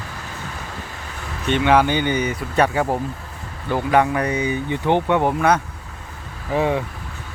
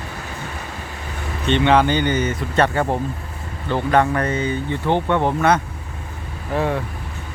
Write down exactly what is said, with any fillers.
ทีมงานนี้นี่สุดจัดครับผมโด่งดังใน ยูทูบ ครับผมนะเออ